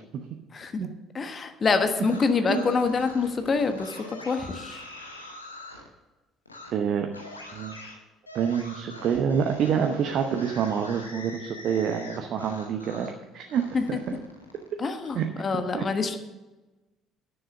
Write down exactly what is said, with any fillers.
لا بس ممكن يبقى يكون ودانك موسيقية بس صوتك وحش. آه، أغاني موسيقية، لا أكيد يعني مفيش حد بيسمع معروف أغاني موسيقية، يعني بسمع حمو بيكا يعني. اه لا معلش.